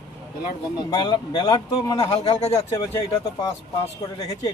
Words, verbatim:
Ballot তো মানে হালকা হালকা যাচ্ছে, বলছে এটা তো পাস পাস করে রেখেছি।